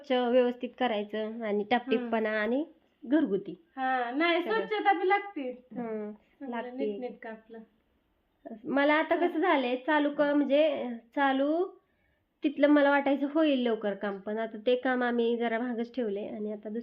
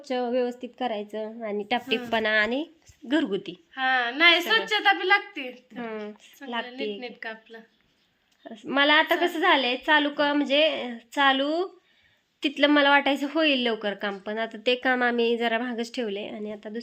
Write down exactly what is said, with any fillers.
व्यवस्थित करायचं आणि टापटीपणा आणि घरगुती. हा नाही स्वच्छता बी लागते नीटनेटकं आपलं. मला आता कसं झालंय चालू का म्हणजे चालू तिथलं मला वाटायचं होईल लवकर काम, पण आता ते काम आम्ही जरा मागच ठेवले आणि आता